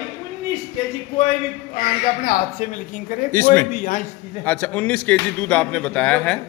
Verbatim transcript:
उन्नीस केजी कोई भी अपने हाथ से मिल्किंग करे कोई भी। अच्छा, उन्नीस केजी दूध आपने बताया है।